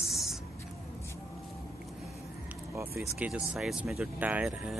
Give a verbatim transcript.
office के जो sides में जो टायर है